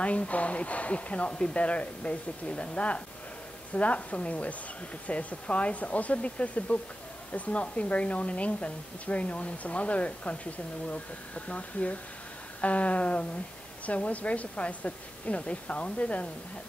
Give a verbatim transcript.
line form, it, it cannot be better basically than that. So that for me was, you could say, a surprise. Also because the book has not been very known in England. It's very known in some other countries in the world, but, but not here. Um, so I was very surprised that, you know, they found it and had